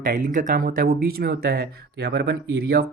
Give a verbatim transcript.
Tiling का काम होता है वो बीच में होता है। तो यहाँ पर अपन एरिया ऑफ